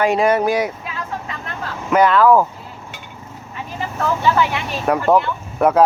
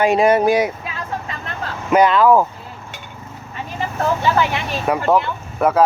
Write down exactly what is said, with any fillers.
ไอ้เนื้อมีจะเอาส้มตำน้ำบ่ไม่เอาอันนี้น้ำตกแล้วก็ยังอีกน้ำตกแล้วก็